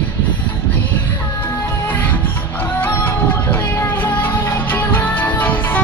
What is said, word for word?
(no speech)